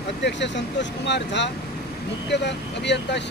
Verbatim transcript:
अध्यक्ष संतोष कुमार झा, मुख्य अभियंता